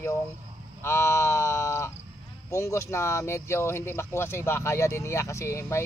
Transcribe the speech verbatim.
Yung uh, punggos na medyo hindi makuha sa iba, kaya din niya kasi may